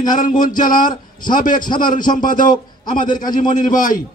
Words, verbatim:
নারায়ণগঞ্জ জেলার সাবেক সাধারণ সম্পাদক আমাদের কাজী মনির ভাই।